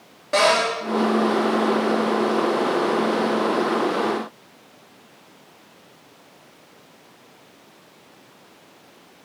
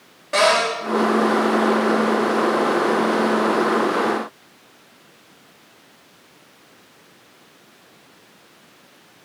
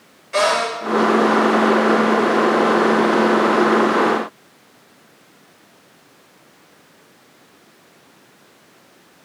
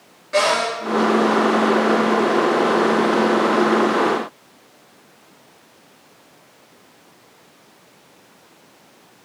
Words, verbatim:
(no speech)